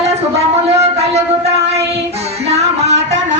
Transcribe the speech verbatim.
శుభములు కలుగుతాయి నా మాట